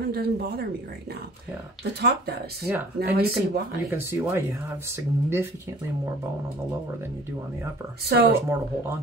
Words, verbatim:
It doesn't bother me right now. Yeah. The top does. Yeah. Now and I you see can, why. You can see why. You have significantly more bone on the lower than you do on the upper. So, so there's more to hold on to.